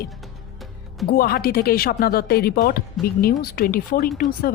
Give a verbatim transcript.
গুয়াহাটি থেকে স্বপ্না দত্তের report, big news twenty four into seven.